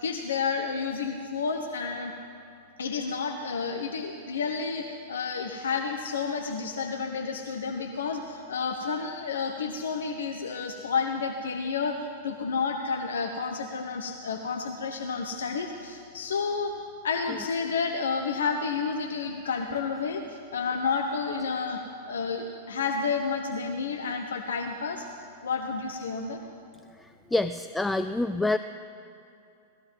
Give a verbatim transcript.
kids, they are using phones, and it is not uh, it is really uh, having so much disadvantages to them, because uh, from uh, kids only it is uh, spoiling their career, to not con- uh, concentrate on s- uh, concentration on studies. So I would say that uh, we have to use it in controlled way, uh, not to uh, uh, has their much they need and for time pass. What would you say on that? Yes, uh, you well